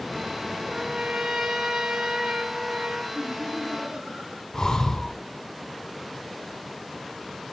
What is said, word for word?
(no speech)